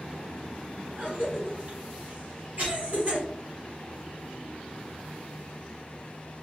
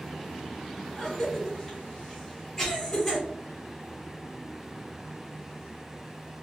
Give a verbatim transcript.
(no speech)